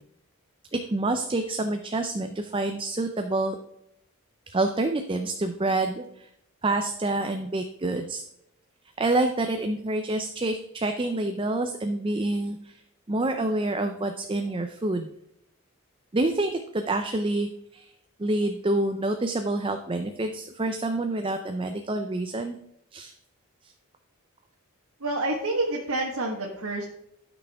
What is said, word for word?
It must take some adjustment to find suitable alternatives to bread, pasta, and baked goods. I like that it encourages che- checking labels and being more aware of what's in your food. Do you think it could actually lead to noticeable health benefits for someone without a medical reason? Well, I think it depends on the person